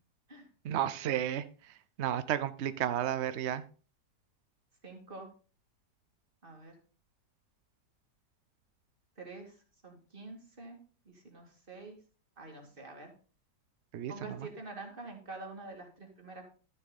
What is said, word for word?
No sé. No, está complicada, a ver ya. Cinco, a ver, tres son quince y si no seis, ay, no sé, a ver. Revisa Ponga nomás. siete naranjas en cada una de las tres primeras